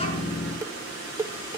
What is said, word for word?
(no speech)